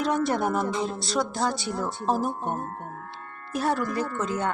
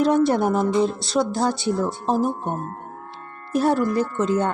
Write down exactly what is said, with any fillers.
নিরঞ্জনানন্দের শ্রদ্ধা ছিল অনুপম। ইহার উল্লেখ করিয়া